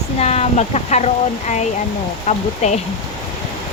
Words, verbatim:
na magkakaroon ay ano, kabute.